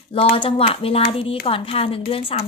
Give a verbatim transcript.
รอจังหวะเวลาดีๆก่อนค่ะหนึ่งเดือนสาม